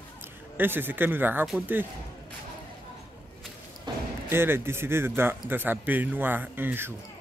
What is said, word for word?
Et c'est ce qu'elle nous a raconté. Et elle est décédée dans, dans sa baignoire un jour.